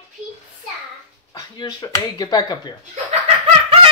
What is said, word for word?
Pizza. You're, hey, get back up here.